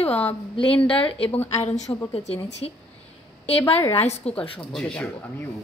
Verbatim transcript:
Blender এবং iron সম্পর্কে জেনেছি, এবার রাইস কুকার সম্পর্কে জানবো।